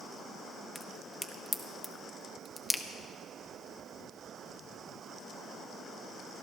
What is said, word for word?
(no speech)